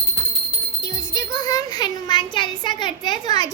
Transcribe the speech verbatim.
Tuesday को हम हनुमान चालीसा करते हैं, तो आज